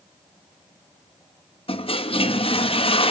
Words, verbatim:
(no speech)